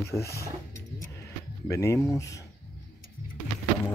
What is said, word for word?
Entonces venimos, estamos